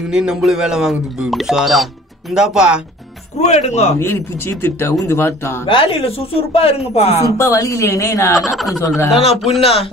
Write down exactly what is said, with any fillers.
நீ நம்மள வேலை வாங்குது சாரா இந்தாப்பா ஸ்க்ரூ எடுங்க நீ பிச்சி திட்ட ஊந்து வாட்டா வேலையில சுசுறுப்பா இருங்கப்பா சுசுறுப்பா வலியிலேனே நான் என்ன பண்ண சொல்றேன் நான் புண்ணா